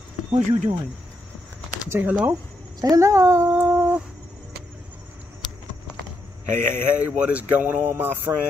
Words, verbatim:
What you doing? Say hello? Say hello! Hey, hey, hey, what is going on, my friend?